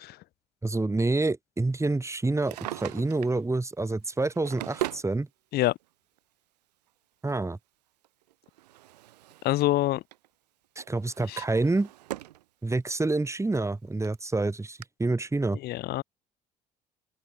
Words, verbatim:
Also, ne, Indien, China, Ukraine oder U S A seit zweitausendachtzehn? Ja. Ah. Also Ich glaube, es gab keinen Wechsel in China in der Zeit. Ich gehe mit China. Ja.